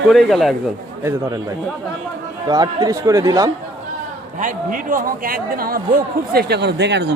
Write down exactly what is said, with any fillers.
করেই গেল একজন, এই যে ধরেন ভাই, তো আটত্রিশ করে দিলাম ভাই। ভিডিও আমাকে একদিন আমার বউ খুব চেষ্টা করে দেখার জন্য।